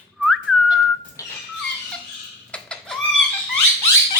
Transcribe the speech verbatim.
(no speech)